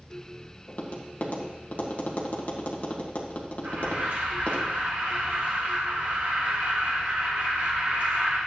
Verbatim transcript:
(no speech)